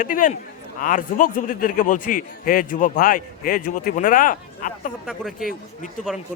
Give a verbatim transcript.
দিবেন। আর যুবক যুবতীদেরকে বলছি, হে যুবক ভাই, হে যুবতী বোনেরা, আত্মহত্যা করে কেউ মৃত্যুবরণ